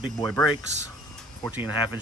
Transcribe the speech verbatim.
Big boy brakes, fourteen and a half inch